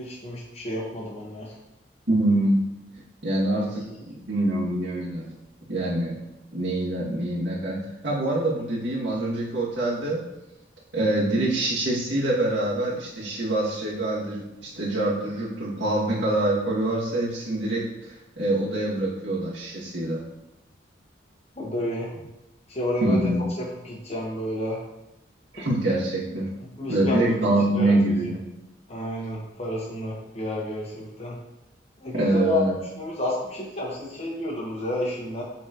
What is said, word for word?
Geçtim, hiçbir şey yapmadım onunla. Hmm. Yani artık bilmiyorum niye öyle. Yani neyle, neyi, ne kadar. Ha bu arada bu dediğim az önceki otelde e, direkt şişesiyle beraber işte Şivas, Şegal'dir, işte Cartur, Curtur, pahalı ne kadar alkol varsa hepsini direkt e, odaya bırakıyorlar şişesiyle. O da iyi. Şey oraya Hmm. detoks yapıp gideceğim böyle. Gerçekten. Mis Böyle geldi direkt dağıtmaya içeceğim. gidiyor. Aynen. Parasını da kıyar gerçekten. E güzel abi. Ee, Düşündüğümüz aslında bir şey diyeceğim. Siz şey diyordunuz ya işinden.